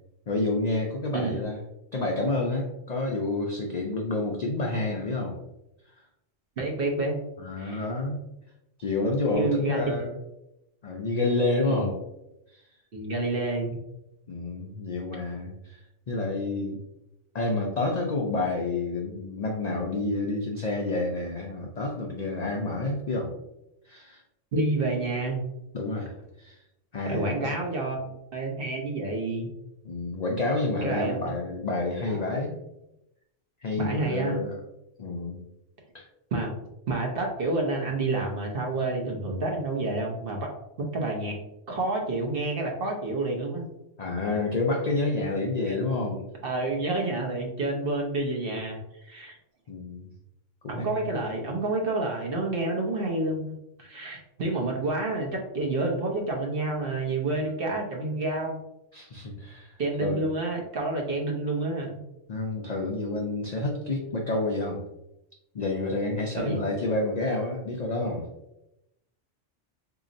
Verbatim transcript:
Rồi ví dụ nghe có cái bài gì ta, cái bài cảm ơn á, có vụ sự kiện London một chín ba hai là biết không? Biết biết biết. À, đó chiều lắm chứ bộ thích Như Gali, uh, à, như Galileo đúng không? Galilei. Ừ, nhiều mà. Với lại ai mà Tết á có một bài năm nào đi đi trên xe về nè, là Tết mình nghe là ai cũng mở biết không? Đi về nhà. Đúng rồi, Phải ai quảng cáo cho xe chứ gì. ừ, quảng cáo nhưng mà Cái ra bài đó bài bài hay vãi, hay bãi mà hay á. ừ, mà mà Tết kiểu anh anh anh đi làm mà xa quê thì thường thường Tết anh đâu có về đâu mà bắt bắt cái bài nhạc khó chịu nghe cái là khó chịu liền luôn á. à kiểu bắt cái nhớ nhà liền về đúng không? Ờ nhớ nhà liền trên bên đi về nhà. Ừ, cũng Ổng có mấy hay. cái lời ổng có mấy cái lời nó nghe nó đúng hay luôn. Nếu mà mệt quá là chắc giữa thành phố chắc chồng lên nhau là về quê nuôi cá trồng thêm rau. Chen đinh luôn Thường á, câu đó là chen đinh luôn á. không, thường nhiều anh sẽ thích viết ba câu gì không? Dành thời gian hai Câu sáng gì? lại chơi bay bằng cái ao á, biết câu đó không?